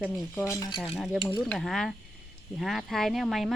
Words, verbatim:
สนิทก่อนนะคะเนาะเดี๋ยวมือรุ่นกับหาสิหาทายแนวใหม่มา